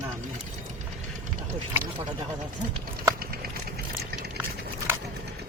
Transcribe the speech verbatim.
না আমি সামনে কটা দেখা যাচ্ছে।